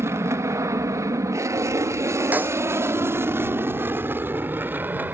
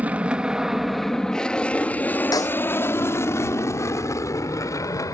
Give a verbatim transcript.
(no speech)